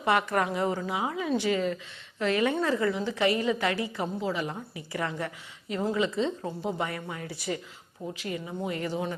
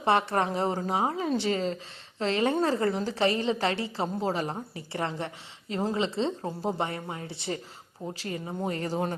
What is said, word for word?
பார்க்குறாங்க. ஒரு நாலஞ்சு இளைஞர்கள் வந்து கையில் தடி கம்போடலாம் நிற்கிறாங்க. இவங்களுக்கு ரொம்ப பயமாயிடுச்சு. போச்சு என்னமோ ஏதோன்னு.